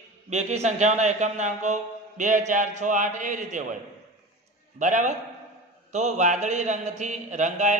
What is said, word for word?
બેકી સંખ્યાઓના એકમના અંકો બે ચાર છ આઠ એવી રીતે હોય, બરાબર. તો વાદળી રંગથી રંગાયેલ